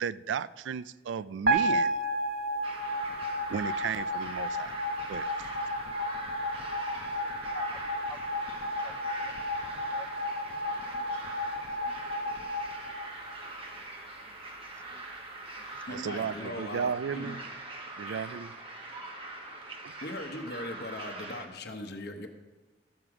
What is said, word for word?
the doctrines of men when it came from the Most High. But That's a lot. Did y'all hear me? Did y'all hear me? We heard you, Grady, but uh, the doctor challenged your, your